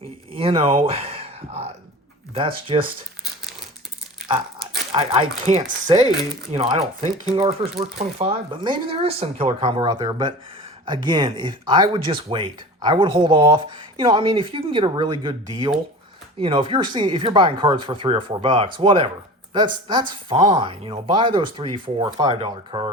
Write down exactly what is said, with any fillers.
you know, uh, that's just, I, I, I can't say, you know, I don't think King Arthur's worth twenty-five, but maybe there is some killer combo out there. But again, if I would just wait, I would hold off. You know, I mean, if you can get a really good deal, you know, if you're seeing, if you're buying cards for three or four bucks, whatever, that's, that's fine. You know, buy those three, four, five dollar cards.